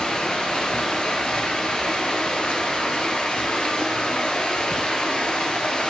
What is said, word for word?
(no speech)